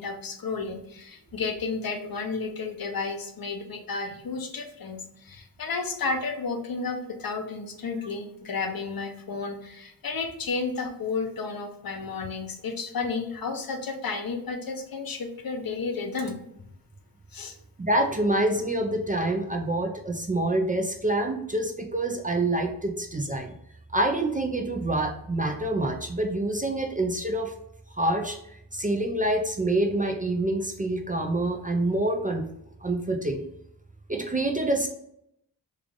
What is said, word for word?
Up scrolling, getting that one little device made me a huge difference. And I started waking up without instantly grabbing my phone, and it changed the whole tone of my mornings. It's funny how such a tiny purchase can shift your daily rhythm. That reminds me of the time I bought a small desk lamp just because I liked its design. I didn't think it would ra- matter much, but using it instead of harsh ceiling lights made my evenings feel calmer and more com- comforting. It created a